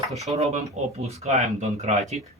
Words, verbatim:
То що робимо? Опускаємо донкратик.